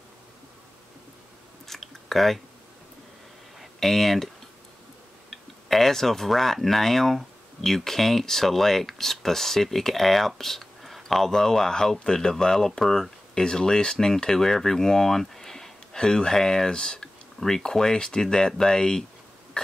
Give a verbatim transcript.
Okay, and as of right now, you can't select specific apps, although I hope the developer is listening to everyone who has requested that they